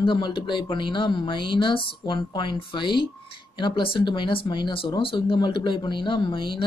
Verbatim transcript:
இங்கே மல்டிப்ளை பண்ணிங்கன்னா minus one point five ஏன்னா ப்ளஸ் இன்ட்டு மைனஸ் மைனஸ் வரும். ஸோ இங்கே மல்டிப்ளை பண்ணிங்கன்னா மைனஸ்